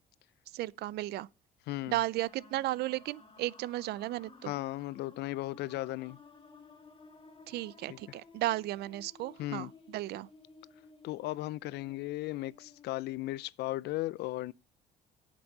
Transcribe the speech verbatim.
सिरका मिल गया। हम्म। डाल दिया, कितना डालूं लेकिन? एक चम्मच डाला है मैंने तो। हाँ मतलब उतना ही बहुत है, ज्यादा नहीं। ठीक है ठीक है। ठीक है, डाल दिया मैंने इसको, हाँ हम्म। डल गया। तो अब हम करेंगे मिक्स काली मिर्च पाउडर और